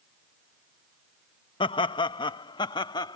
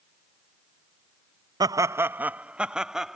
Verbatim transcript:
Ha ha ha ha ha ha ha!